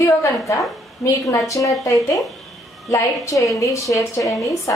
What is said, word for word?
Video కనుక మీకు నచ్చినట్టయితే లైక్ చేయండి, షేర్ చేయండి.